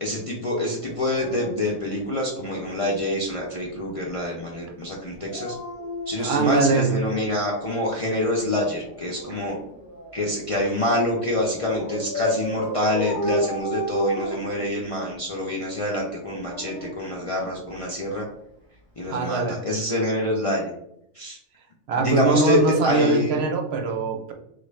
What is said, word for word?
ese tipo, ese tipo de, de, de películas, como digamos la de Jason, la de Freddy Krueger, la del Man en Masacre en Texas, si no estoy mal, se Ándale, les sí. denomina como género slasher, que es como que, es, que hay un malo que básicamente es casi inmortal, le, le hacemos de todo y no se muere, y el man solo viene hacia adelante con un machete, con unas garras, con una sierra y nos Ándale. mata. Ese es el género slasher. Ah, pues no, Digamos no, que no sabía del hay, género, pero